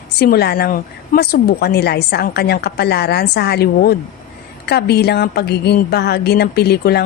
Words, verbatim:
simula nang masubukan ni Liza ang kanyang kapalaran sa Hollywood, kabilang ang pagiging bahagi ng pelikulang